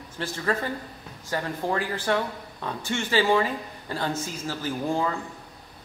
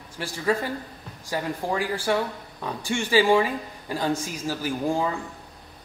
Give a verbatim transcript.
It's Mister Griffin, seven forty or so on Tuesday morning, an unseasonably warm